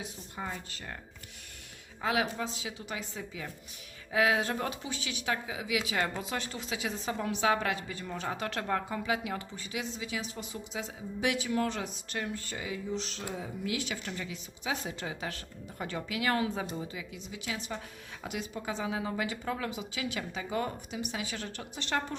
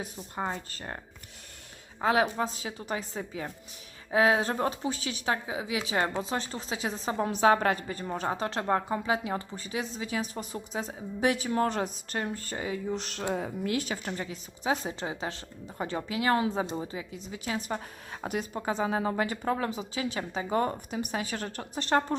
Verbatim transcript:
Słuchajcie, ale u was się tutaj sypie. E, żeby odpuścić, tak wiecie, bo coś tu chcecie ze sobą zabrać być może, a to trzeba kompletnie odpuścić. To jest zwycięstwo, sukces. Być może z czymś już e, mieliście w czymś jakieś sukcesy, czy też chodzi o pieniądze, były tu jakieś zwycięstwa, a tu jest pokazane, no będzie problem z odcięciem tego, w tym sensie, że coś trzeba porzucić.